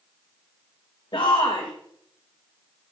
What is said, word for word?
Die!